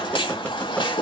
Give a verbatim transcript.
(no speech)